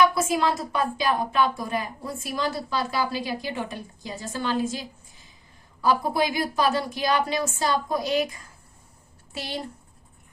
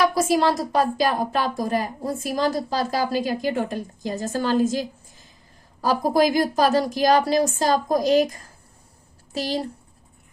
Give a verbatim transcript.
आपको सीमांत उत्पाद प्राप्त हो रहा है, उन सीमांत उत्पाद का आपने क्या किया, टोटल किया। जैसे मान लीजिए आपको कोई भी उत्पादन किया आपने, उससे आपको एक तीन